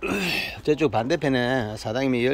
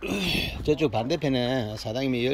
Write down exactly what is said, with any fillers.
저쪽 반대편에 사장님이